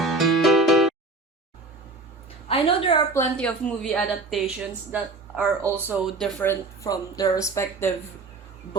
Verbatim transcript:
I know there are plenty of movie adaptations that are also different from their respective